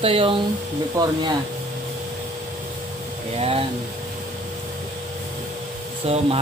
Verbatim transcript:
Ito yung before niya. Ayan. So,